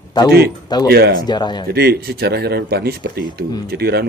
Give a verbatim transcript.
tahu jadi, tahu ya, sejarahnya. Jadi sejarah Ranupani seperti itu. Hmm. Jadi